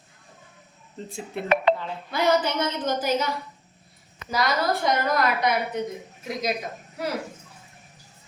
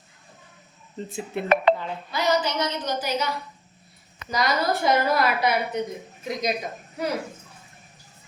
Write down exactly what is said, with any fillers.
ಸಿಗ್ತೀನಿ ಮತ್ತೆ ನಾಳೆ. ಇವತ್ತು ಹೆಂಗಾಗಿದ್ದು ಗೊತ್ತಾ, ಈಗ ನಾನು ಶರಣು ಆಟ ಆಡ್ತಿದ್ವಿ ಕ್ರಿಕೆಟ್. ಹ್ಞೂ